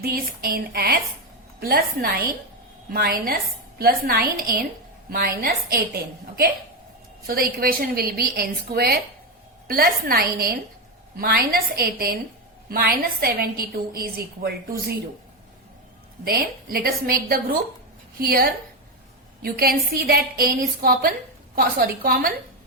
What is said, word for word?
this n as plus nine minus plus nine n minus eight n. Okay. So the equation will be n square plus nine n minus eight n minus seventy-two is equal to zero. Then let us make the group. Here you can see that n is common, sorry common.